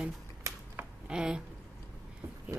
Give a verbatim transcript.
Eh.